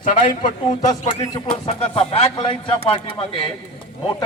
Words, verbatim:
चढाईपटू दसपट्टी चिपळूण संघाचा बॅक लाईनच्या पाठीमागे मोठा